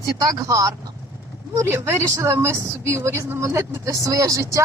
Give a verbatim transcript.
так гарно. Ну, вирішили ми собі урізноманітнити своє життя.